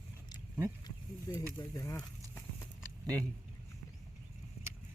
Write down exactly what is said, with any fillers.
Nih? Dehi gajah. Dehi.